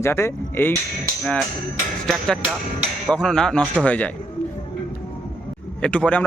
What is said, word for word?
যাতে এই স্ট্রাকচারটা কখনো না নষ্ট হয়ে যায়। একটু পরে আমরা